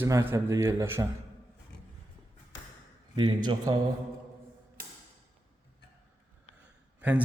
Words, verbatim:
İkinci mərtəbədə yerləşən birinci otağı.